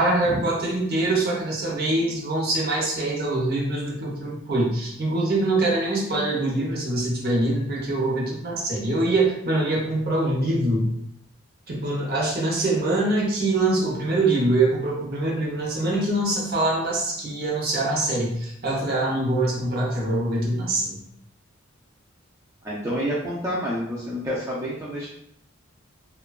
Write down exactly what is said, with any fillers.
o roteiro inteiro, só que dessa vez vão ser mais fiéis aos livros do que o filme foi. Inclusive, não quero nenhum spoiler do livro, se você tiver lido, porque eu vou ver tudo na série. Eu ia, mano, eu ia comprar o livro, tipo, acho que na semana que lançou o primeiro livro, eu ia comprar o primeiro livro na semana que lança, falaram das, que ia anunciar a série. Aí eu falei, ah, não vou mais comprar, porque agora eu vou ver tudo na série. Ah, então eu ia contar, mas você não quer saber, então deixa.